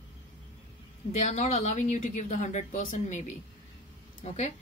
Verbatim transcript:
They are not allowing you to give the one hundred percent maybe. Okay.